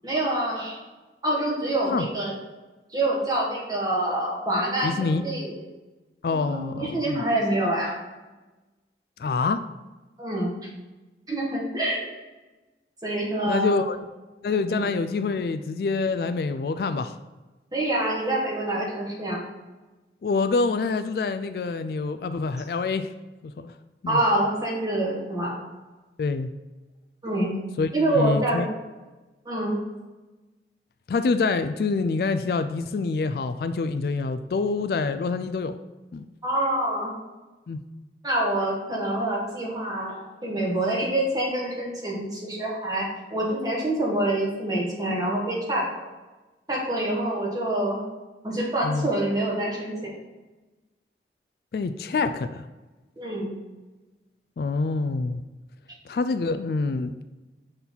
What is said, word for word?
没有啊，澳洲只有那哼，个只有叫那个华纳迪士尼。兄弟，嗯，迪士尼好哦。像也没有啊。啊，嗯，所以那就说，那就将来有机会直接来美国看吧。可以啊，你在美国哪个城市呀？我跟我太太住在那个纽啊，不不，L A，说错了。嗯，啊，洛杉矶的是吗？对，嗯，所因为我以所以在，嗯，他就在就是你刚才提到迪士尼也好，环球影城也好，都在洛杉矶都有。嗯哦，嗯，那我可能要计划去美国的，因为签证申请其实还，我之前申请过一次美签，然后被 check check 过以后，我就我就放弃了，我就没有再申请。被 check 了。嗯，哦，他这个嗯。